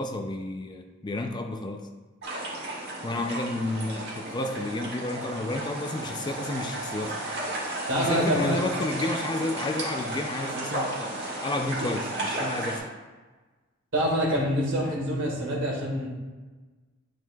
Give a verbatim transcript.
خلاص هو بي... بيرانك اب خلاص. وانا عامة كنت خلاص في الجيم دي بيرانك اب بيرانك اب اصلا مش شخصيات اصلا مش شخصيات. لا اصلا انا انا بدخل الجيم عشان عايز عايز العب الجيم عايز اصلا العب جيم كويس مش عشان حاجة. تعرف انا كان نفسي اروح انزوميا السنه دي عشان